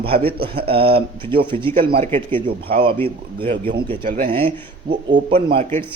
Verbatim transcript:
भावित जो physical market के जो भाव अभी गेहूं के चल रहे हैं वो ओपन मार्केट